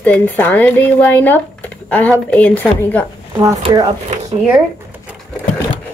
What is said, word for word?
the Insanity lineup. I have a Insanity blaster up here.